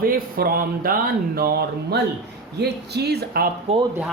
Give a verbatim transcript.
away from the normal, ये चीज़ आपको ध्यान